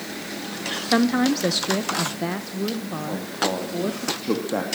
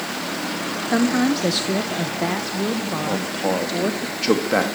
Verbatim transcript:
Sometimes a strip of basswood bark or choke fat